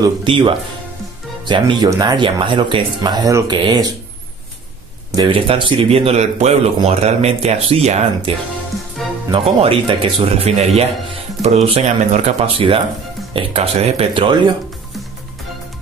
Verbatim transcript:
productiva, sea millonaria, más de lo que es, más de lo que es. Debería estar sirviéndole al pueblo como realmente hacía antes. No como ahorita, que sus refinerías producen a menor capacidad, escasez de petróleo.